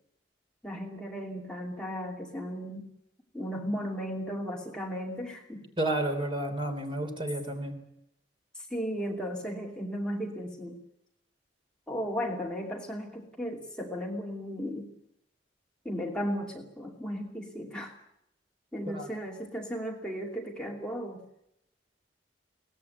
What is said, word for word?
La gente le encanta que sean unos monumentos, básicamente. Claro, es verdad, no, a mí me gustaría también. Sí, entonces es, es lo más difícil. O bueno, también hay personas que, que se ponen muy, inventan mucho, como muy exquisito. Entonces a Claro. veces te hacen unos pedidos que te quedan wow.